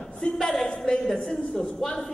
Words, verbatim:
Sit back and explain that since there's one